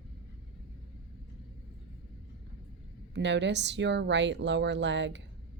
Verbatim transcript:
Notice your right lower leg.